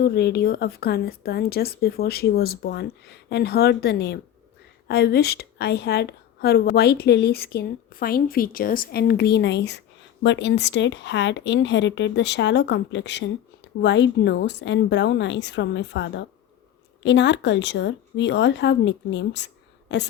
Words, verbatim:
to Radio Afghanistan just before she was born and heard the name. I wished I had her white lily skin, fine features and green eyes, but instead had inherited the shallow complexion, wide nose and brown eyes from my father. In our culture, we all have nicknames, as